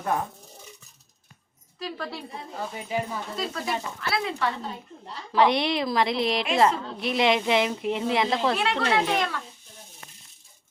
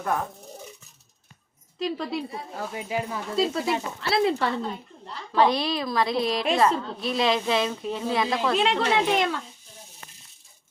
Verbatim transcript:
మరి మరి లేట్గా ఎనిమిది గంటలకు